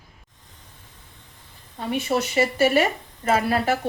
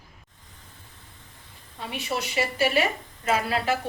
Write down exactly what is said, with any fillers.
আমি সর্ষের তেলে রান্নাটা